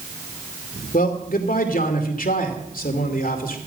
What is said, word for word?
Well, goodbye, John, if you try it, said one of the officers.